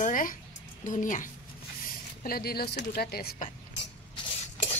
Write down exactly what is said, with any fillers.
ধনিয়া ইফালে দি লৈছোঁ দুটা তেজপাত